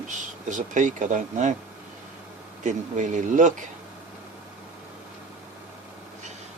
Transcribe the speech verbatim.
There's a peak, I don't know. Didn't really look.